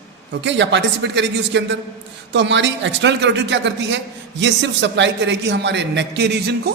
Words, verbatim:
Okay, या participate करेगी उसके अंदर। तो हमारी एक्सटर्नल कैरोटिड क्या करती है, ये सिर्फ सप्लाई करेगी हमारे नेक के रीजन को